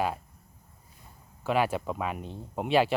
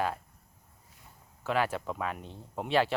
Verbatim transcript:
ได้ก็น่าจะประมาณนี้ผมอยากจะ